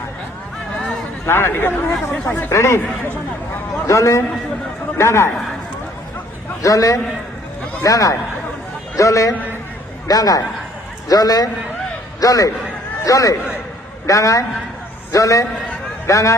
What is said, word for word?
না না ঠিক আছে রেডি জলে ডাঙায় জলে ডাঙায় জলে ডাঙায় জলে জলে জলে ডাঙায় জলে ডাঙায়